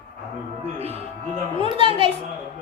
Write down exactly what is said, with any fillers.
மூணு தான் गाइस